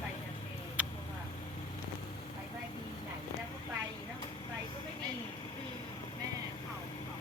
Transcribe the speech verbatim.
ไปนะเองเพราะว่าไปไม่ดีไหนแล้วก็ไปแล้วไปก็ไม่ดีคือแม่เขาเขา